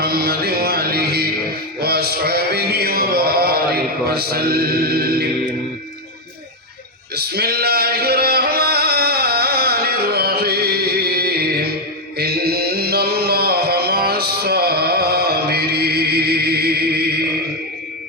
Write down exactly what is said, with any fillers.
محمد وآله وأصحابه وبارك وسلم. بسم الله الرحمن الرحيم. إن الله مع الصابرين.